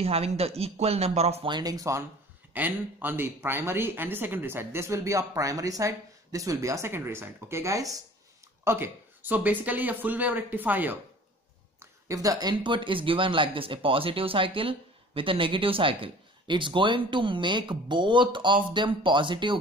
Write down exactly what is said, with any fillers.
having the equal number of windings on N on the primary and the secondary side. This will be a primary side, this will be a secondary side. Okay guys? Okay, so basically a full wave rectifier, if the input is given like this, a positive cycle with a negative cycle, it's going to make both of them positive